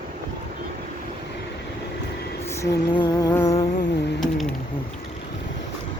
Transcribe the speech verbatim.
sana